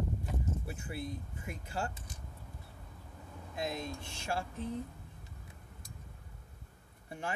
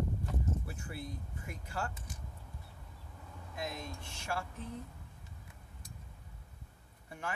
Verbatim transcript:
which we pre-cut, a Sharpie, a knife,